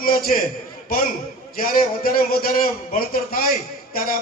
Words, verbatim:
છે, પણ જ્યારે વધારે વધારે ભણતર થાય ત્યારે